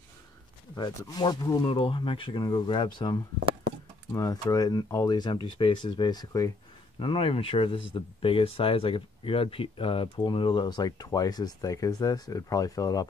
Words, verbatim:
If I had some more pool noodle, I'm actually going to go grab some. I'm going to throw it in all these empty spaces, basically. And I'm not even sure if this is the biggest size. Like, if you had uh, pool noodle that was like twice as thick as this, it would probably fill it up